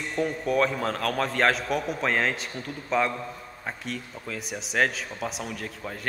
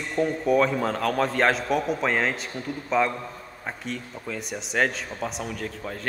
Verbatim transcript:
concorre, mano, a uma viagem com acompanhante, com tudo pago aqui para conhecer a sede, para passar um dia aqui com a gente.